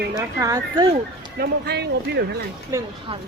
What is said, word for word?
นะคะซึ่งน้องมองให้งบพี่เหลือเท่าไหร่หนึ่งพัน